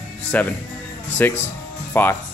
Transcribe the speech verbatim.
seven, six, five,